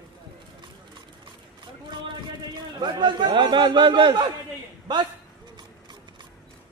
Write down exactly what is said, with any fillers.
बस बस बस बस बस बस